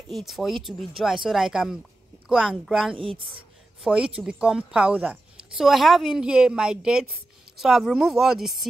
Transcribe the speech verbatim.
it for it to be dry so that I can go and grind it for it to become powder. So I have in here my dates. So I've removed all the seeds.